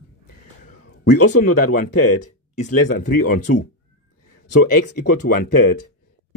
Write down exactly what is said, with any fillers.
We also know that one third is less than three on two. So x equal to one third